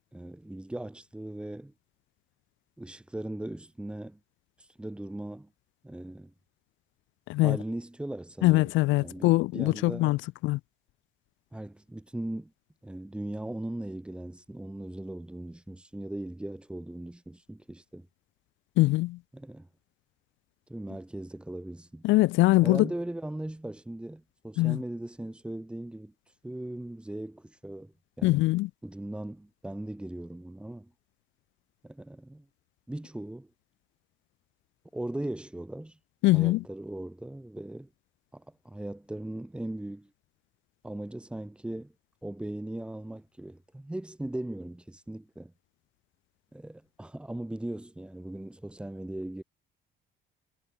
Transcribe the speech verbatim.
e, ilgi açlığı ve ışıkların da üstüne üstünde durma e, Evet, halini istiyorlar evet, sanırım. evet. Yani Bu bir bu çok anda mantıklı. her bütün e, dünya onunla ilgilensin, onun özel olduğunu düşünsün ya da ilgi aç olduğunu düşünsün ki işte Hı hı. e, değil mi? Merkezde kalabilsin. Evet, yani burada Herhalde öyle bir anlayış var. Şimdi sosyal evet. medyada senin söylediğin gibi tüm Z kuşağı, Hı yani hı. ucundan ben de giriyorum ona ama e, birçoğu orada yaşıyorlar. Hı hı. Hayatları orada ve ha- hayatlarının en büyük amacı sanki o beğeniyi almak gibi. Hepsini demiyorum kesinlikle. E, ama biliyorsun yani bugün sosyal medyaya